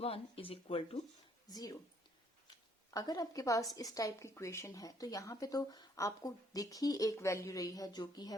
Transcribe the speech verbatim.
One is equal to zero. अगर आपके पास इस टाइप की इक्वेशन है तो यहाँ पे तो आपको दिख ही एक वैल्यू रही है जो कि है